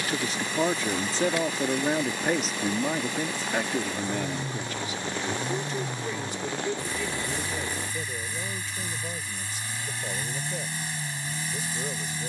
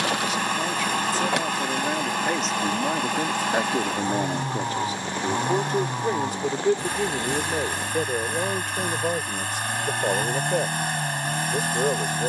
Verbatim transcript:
With his departure, he set off at a rounded pace that might have been expected of a man on crutches. The report to his friends for the good beginning he had made, but a long train of arguments the following effect. This girl was very